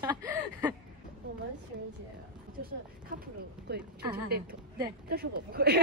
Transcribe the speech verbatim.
我们情人节就是 couple 会出去 date， 对，但是我不会。